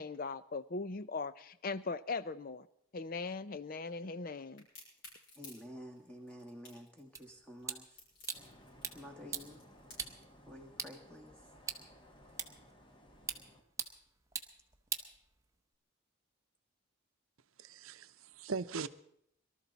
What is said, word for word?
God, for who you are and forevermore. Amen, amen, and amen. Amen, amen, amen. Thank you so much. Mother E, will you pray, please? Thank you.